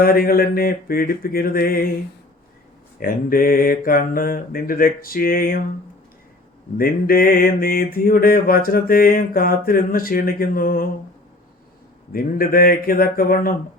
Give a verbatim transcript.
കാര്യങ്ങൾ എന്നെ പീഡിപ്പിക്കരുതേ. എൻ്റെ കണ്ണ് നിന്റെ രക്ഷയെയും നിന്റെ നീതിയുടെ വചനത്തെയും കാത്തിരുന്ന് ക്ഷീണിക്കുന്നു. നിന്റെ ദയയ്ക്ക് തക്കവണ്ണം